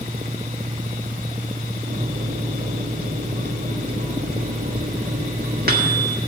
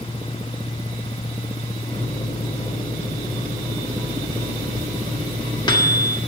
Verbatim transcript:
(no speech)